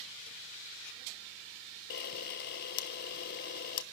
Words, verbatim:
(no speech)